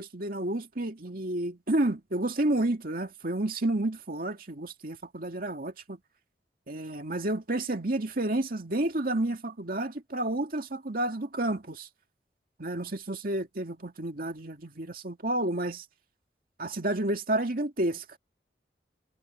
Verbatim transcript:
estudei na U S P e eu gostei muito, né? Foi um ensino muito forte, eu gostei, a faculdade era ótima, é, mas eu percebia diferenças dentro da minha faculdade para outras faculdades do campus, né? Não sei se você teve a oportunidade já de vir a São Paulo, mas a cidade universitária é gigantesca.